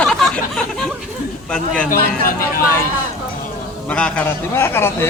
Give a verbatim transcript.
Pan ka na yan. Makakarating, makakarating.